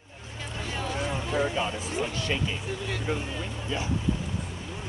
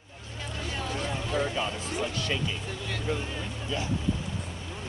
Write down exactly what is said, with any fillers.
Prayer goddess is like shaking. Yeah.